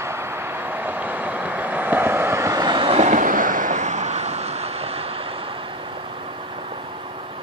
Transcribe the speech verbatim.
(no speech)